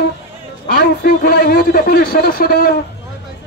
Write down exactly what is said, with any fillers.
আইন শৃঙ্খলায় নিয়োজিত পুলিশ সদস্যগণ